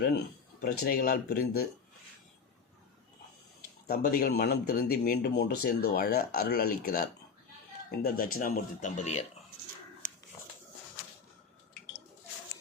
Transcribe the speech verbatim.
பெண் பிரச்சனைகளால் பிரிந்து தம்பதிகள் மனம் திருந்தி மீண்டும் ஒன்று சேர்ந்து வாழ அருள் அளிக்கிறார் இந்த தட்சிணாமூர்த்தி தம்பதியர்.